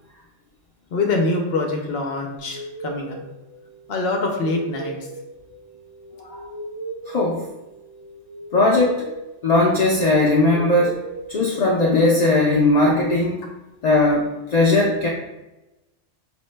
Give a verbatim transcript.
With a new project launch coming up, a lot of late nights. Oh, project launches I remember choose from the days uh, in marketing the pressure